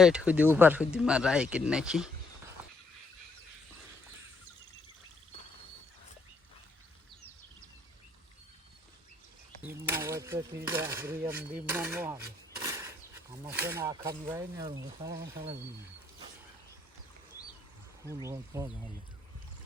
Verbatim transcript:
હેઠ સુધી ઉભા સુધીમાં રાય કરી નાખી. ભીમમાં વચ્ચેથી આપણી એમ ભીમમાં ન આવે. આમાં છે ને આખામાં જાય ને સારા સારા ફૂલ હોય તો જ હાલે.